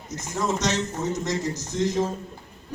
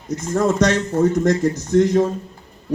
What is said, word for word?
It is now time for you to make a decision